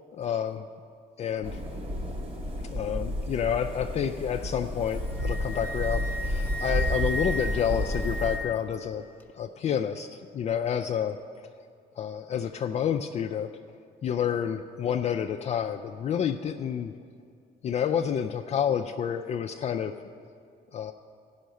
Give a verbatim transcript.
uh, and um, you know, I, I think at some point it'll come back around. I, I'm a little bit jealous of your background as a, a pianist. You know, as a uh, as a trombone student, you learn one note at a time. It really didn't, you know, it wasn't until college where it was kind of uh,